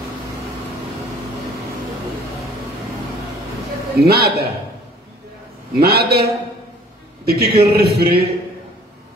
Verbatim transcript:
Nada, nada de que que refere